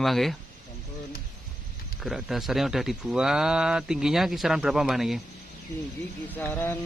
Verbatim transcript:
Mbah nggih. Gerak dasarnya udah dibuat. Tingginya kisaran berapa Mbah niki? Tinggi kisaran